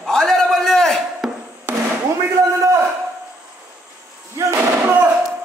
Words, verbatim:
आले रे बल्ले भूमिकला